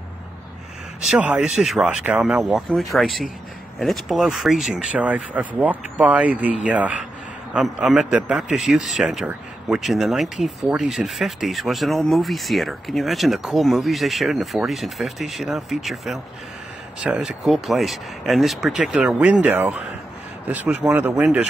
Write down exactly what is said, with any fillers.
So hi, this is Roscoe. I'm out walking with Gracie, and it's below freezing. So I've I've walked by the. Uh, I'm I'm at the Baptist Youth Center, which in the nineteen forties and fifties was an old movie theater. Can you imagine the cool movies they showed in the forties and fifties? You know, feature film. So it was a cool place. And this particular window, this was one of the windows